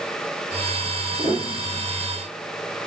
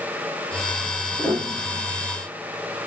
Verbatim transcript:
(no speech)